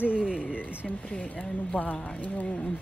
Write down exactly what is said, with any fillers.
Kasi, siyempre, ano ba, yung